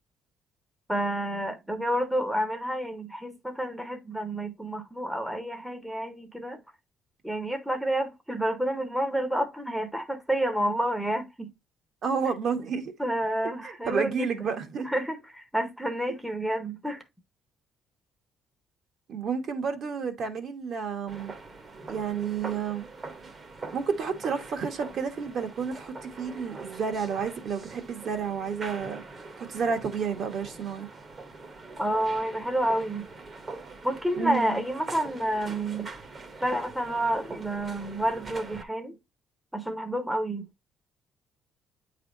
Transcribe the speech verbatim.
فلو كده برضه اعملها، يعني بحيث مثلا الواحد لما يكون مخنوق او اي حاجة يعني كده، يعني يطلع كده يقعد في البلكونة من المنظر ده، اصلا هيرتاح نفسيا والله يعني. اه والله. ف هبقى حلو اجيلك جدا. بقى. هستناكي بجد. ممكن برضو تعملي ال يعني ممكن تحطي رف خشب كده في البلكونة، تحطي فيه الزرع لو عايزة، لو بتحبي الزرع وعايزة تحطي زرع طبيعي بقى بلاش صناعي. اه يبقى حلو قوي. ممكن امم. اجيب مثلا آم، زرع مثلا اللي هو ال- ورد والريحان، عشان بحبهم قوي.